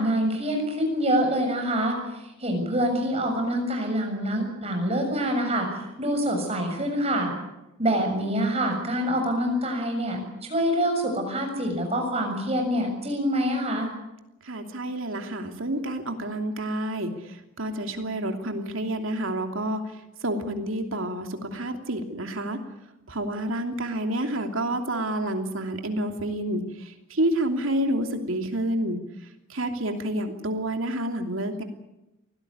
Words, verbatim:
งานเครียดขึ้นเยอะเลยนะคะเห็นเพื่อนที่ออกกำลังกายหลังหลังหลังเลิกงานนะคะดูสดใสขึ้นค่ะแบบนี้อะค่ะการออกกำลังกายเนี่ยช่วยเรื่องสุขภาพจิตแล้วก็ความเครียดเนี่ยจริงไหมอะคะค่ะใช่เลยล่ะค่ะซึ่งการออกกำลังกายก็จะช่วยลดความเครียดนะคะแล้วก็ส่งผลดีต่อสุขภาพจิตนะคะเพราะว่าร่างกายเนี่ยค่ะก็จะหลั่งสาร เอ็น โดรฟินที่ทำให้รู้สึกดีขึ้นแค่เพียงขยับตัวนะคะหลังเลิกงาน